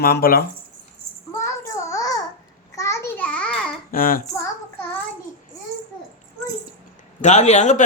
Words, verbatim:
மாம்பழம் காலி அங்கே